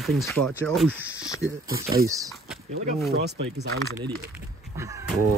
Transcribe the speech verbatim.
Thing spot. Oh shit, that's ice. You only got frostbite because I was an idiot. Whoa.